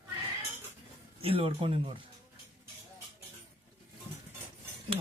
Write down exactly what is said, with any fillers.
ಇಲ್ಲಿ ಹೊಡ್ಕೊಂಡು ನೋಡ್ರಿ.